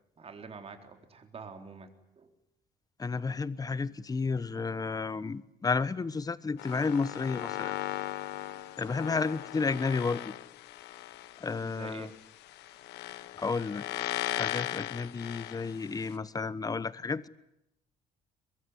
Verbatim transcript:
معلمة معاك أو بتحبها عموما؟ انا بحب حاجات كتير. آم، انا بحب المسلسلات الاجتماعيه المصريه مثلا. آه، بحب حاجات كتير اجنبي برضو. زي أه إيه؟ اقول لك حاجات اجنبي زي ايه مثلا، اقول لك حاجات